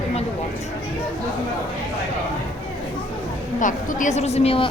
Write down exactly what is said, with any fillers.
малювати. Так, тут я зрозуміла,